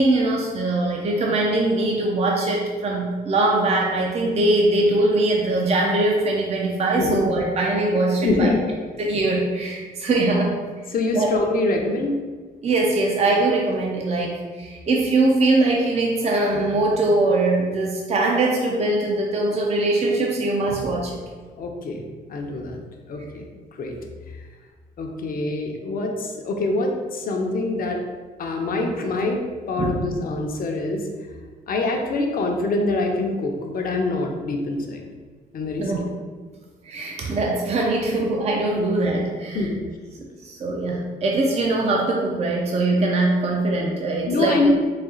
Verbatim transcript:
you know, s- uh, like recommending me to watch it from long back. I think they they told me at the January of twenty twenty-five, so I finally watched it by the end of the year. So yeah. So you strongly recommend? Yes, yes, I do recommend it. Like, if you feel like you need some motto or the standards to build in the terms of relationships, you must watch it. Okay, I'll do that. Okay, great. Okay, what's okay? What's something that uh, my my part of this answer is I act very confident that I can cook, but I'm not deep inside. I'm very scared. That's funny too. I don't do that. So, so yeah, at least you know how to cook, right? So you can act confident. Uh, It's No, like I'm